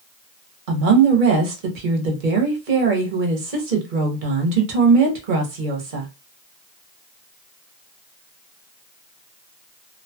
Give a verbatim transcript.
Among the rest appeared the very fairy who had assisted Grognon to torment Graciosa.